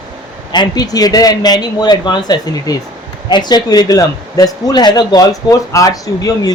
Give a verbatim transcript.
amphitheater and many more advanced facilities. Extracurriculum: the school has a golf course, art studio, music